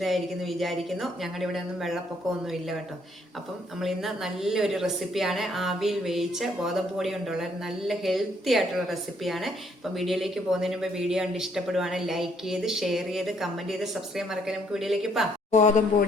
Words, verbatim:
ഇതായിരിക്കുന്നു വിചാരിക്കുന്നു. ഞങ്ങളുടെ ഇവിടെ ഒന്നും വെള്ളപ്പൊക്കമൊന്നും ഇല്ല കേട്ടോ. അപ്പം നമ്മൾ ഇന്ന് നല്ലൊരു റെസിപ്പിയാണ്, ആവിയിൽ വേവിച്ച ഗോതമ്പ് പൊടി കൊണ്ടുള്ള നല്ല ഹെൽത്തി ആയിട്ടുള്ള റെസിപ്പിയാണ്. അപ്പം വീഡിയോയിലേക്ക് പോകുന്നതിന് മുമ്പ് വീഡിയോ കണ്ട് ഇഷ്ടപ്പെടുവാണ് ലൈക്ക് ചെയ്ത് ഷെയർ ചെയ്ത് കമൻറ്റ് ചെയ്ത് സബ്സ്ക്രൈബ് മറക്കാൻ. നമുക്ക് വീഡിയോയിലേക്ക് പോകാം. ഗോതമ്പ് പൊടി